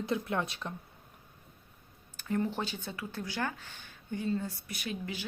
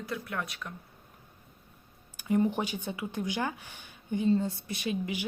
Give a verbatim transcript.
Терплячка. Йому хочеться тут і вже, він спішить, біжить.